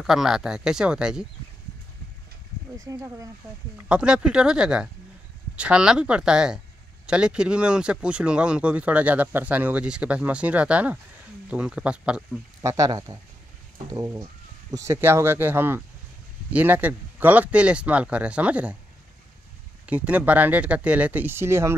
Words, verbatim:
करना आता है, कैसे होता है जी? वैसे ही रख देना पड़ता है, अपने आप फिल्टर हो जाएगा। छानना भी पड़ता है। चलिए फिर भी मैं उनसे पूछ लूँगा, उनको भी थोड़ा ज़्यादा परेशानी होगा। जिसके पास मशीन रहता है ना तो उनके पास पता रहता है। तो उससे क्या होगा कि हम ये ना कि गलत तेल इस्तेमाल कर रहे हैं, समझ रहे हैं कि इतने ब्रांडेड का तेल है, तो इसीलिए हम